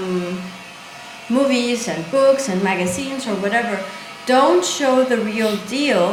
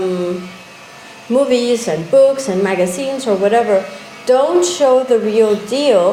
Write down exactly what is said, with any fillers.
um, movies and books and magazines or whatever don't show the real deal.